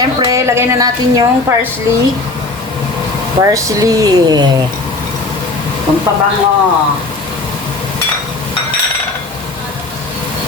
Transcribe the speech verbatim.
Siyempre, lagay na natin yung parsley. Parsley. Pampabango.